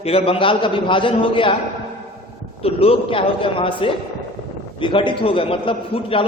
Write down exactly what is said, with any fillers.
अगर बंगाल का विभाजन हो गया तो लोग क्या हो गए, वहां से विघटित हो गए, मतलब फूट डालो